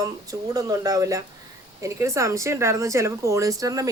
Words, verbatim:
ചൂടൊന്നും ഉണ്ടാവില്ല. എനിക്കൊരു സംശയം ഉണ്ടായിരുന്നു ചിലപ്പോൾ പോളിസ്റ്ററിൻ്റെ